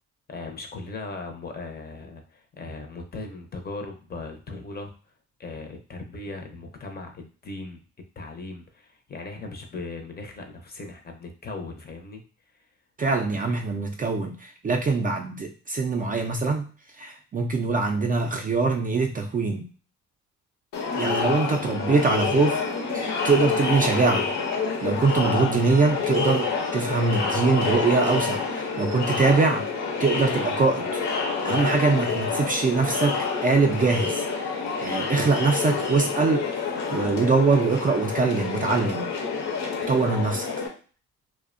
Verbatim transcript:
آه، مش كلنا م- آه، آه، منتج من تجارب آه، الطفولة، آه، التربية، المجتمع، الدين، التعليم. يعني احنا مش ب- بنخلق نفسنا، احنا بنتكون، فاهمني؟ فعلا يا عم احنا بنتكون، لكن بعد سن معين مثلا ممكن نقول عندنا خيار نعيد التكوين. يعني لو انت اتربيت على خوف تقدر تبني شجاعة، لو كنت مضغوط دينيا تقدر تفهم الدين برؤية أوسع، لو كنت تابع تقدر تبقى قائد. أهم حاجة إنك ما تسيبش نفسك قالب جاهز. آه، اخلق نفسك واسأل و- ودور واقرأ واتكلم واتعلم، طور من نفسك.